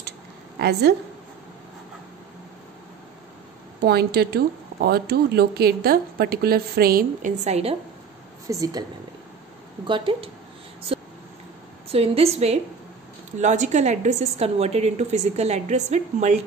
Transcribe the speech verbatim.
as a pointer to or to locate the particular frame inside a physical memory. Got it? So, so in this way, logical address is converted into physical address with multiple